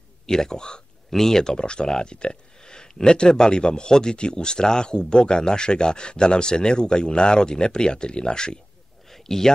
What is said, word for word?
I rekoh, nije dobro što radite. Ne treba li vam hoditi u strahu Boga našega, da nam se ne rugaju narodi neprijatelji naši? I ja